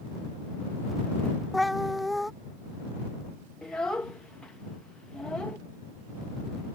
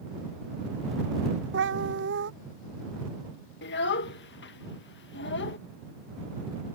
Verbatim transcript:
Hello?